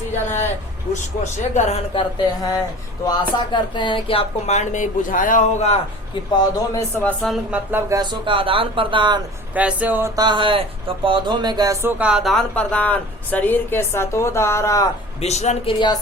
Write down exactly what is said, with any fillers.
Season है उसको से ग्रहण करते हैं। तो आशा करते हैं कि आपको माइंड में बुझाया होगा कि पौधों में श्वसन मतलब गैसों का आदान प्रदान कैसे होता है। तो पौधों में गैसों का आदान प्रदान शरीर के सतहों द्वारा विसरण क्रिया